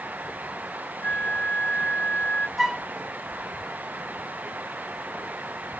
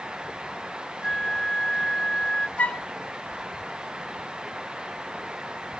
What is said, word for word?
(no speech)